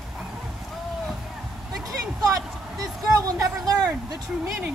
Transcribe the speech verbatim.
The king thought this girl will never learn the true meaning